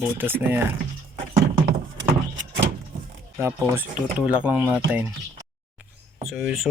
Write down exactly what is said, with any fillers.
butas na yan. Tapos tutulak lang natin. So, so